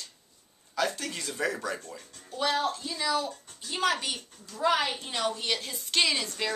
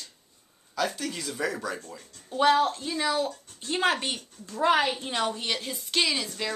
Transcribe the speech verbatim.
I think he's a very bright boy. Well, you know, he might be bright, you know, he, his skin is very